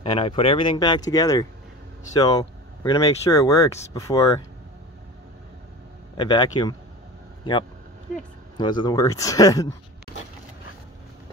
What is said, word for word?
and I put everything back together. So we're gonna make sure it works before I vacuum. Yep. Yes. Those are the words.